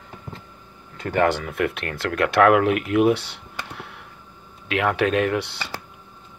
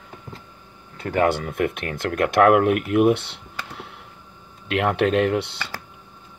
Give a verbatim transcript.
two thousand fifteen. So we got Tyler Ulis, Deontay Davis,